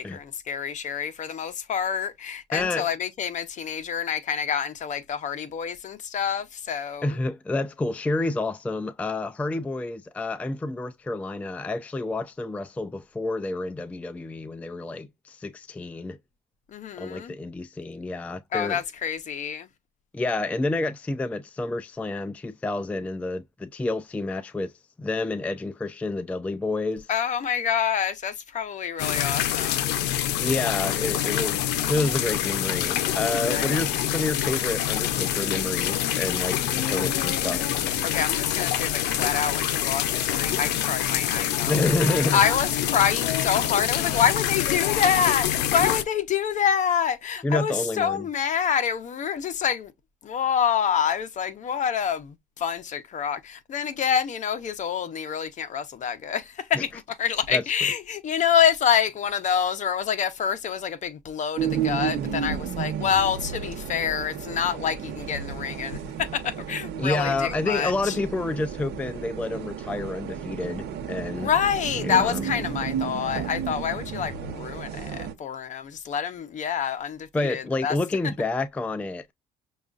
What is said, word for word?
her and Scary Sherry for the most part until I became a teenager and I kind of got into like the Hardy Boys and stuff. So That's cool. Sherry's awesome. Uh, Hardy Boys, uh, I'm from North Carolina. I actually watched them wrestle before they were in W W E when they were like sixteen on like hmm the indie scene. Yeah, Oh, they're that's crazy. yeah, and then I got to see them at SummerSlam two thousand in the the T L C match with them and Edge and Christian, the Dudley Boys. Oh my gosh, that's probably really awesome. Yeah, it, it was it was a great memory. Uh, what are your some of your favorite Undertaker memories and like opponents and stuff? Okay, I'm just gonna say like flat out when he lost his ring, I cried my eyes out. I was crying so hard. I was like, why would they do that? Why would they do that? You're I not the was only so one. mad. It re- just like, whoa. I was like, what a bunch of crock. But then again, you know, he's old and he really can't wrestle that good anymore. Like, That's true. you know, it's like one of those where it was like at first it was like a big blow to the gut, but then I was like, well, to be fair, it's not like he can get in the ring and really Yeah, do I think a lot of much. people were just hoping they let him retire undefeated, and Right. That was yeah. kind of my thought. I thought, why would you like ruin it for him? Just let him, yeah, But undefeated, the like best. looking back on it,